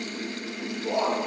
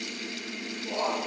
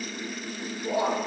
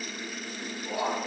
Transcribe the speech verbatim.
Wow.